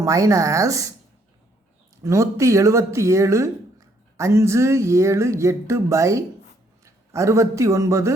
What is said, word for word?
minus நூற்றி எழுபத்தி ஏழு அஞ்சு ஏழு எட்டு பை அறுபத்தி ஒன்பது